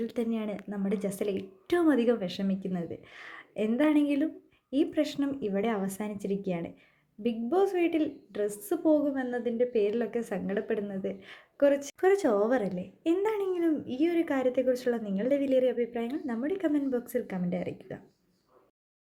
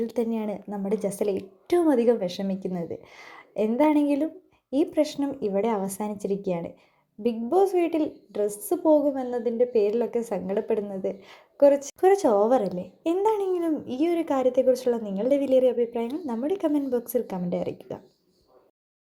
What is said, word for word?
ഇതിൽ തന്നെയാണ് നമ്മുടെ ജസൽ ഏറ്റവും അധികം വിഷമിക്കുന്നത്. എന്താണെങ്കിലും ഈ പ്രശ്നം ഇവിടെ അവസാനിച്ചിരിക്കുകയാണ്. ബിഗ് ബോസ് വീട്ടിൽ ഡ്രസ്സ് പോകുമെന്നതിൻ്റെ പേരിലൊക്കെ സങ്കടപ്പെടുന്നത് കുറച്ച് കുറച്ച് ഓവറല്ലേ? എന്താണെങ്കിലും ഈ ഒരു കാര്യത്തെക്കുറിച്ചുള്ള നിങ്ങളുടെ വിലയേറിയ അഭിപ്രായങ്ങൾ നമ്മുടെ കമൻറ്റ് ബോക്സിൽ കമൻറ്റ് അറിയിക്കുക.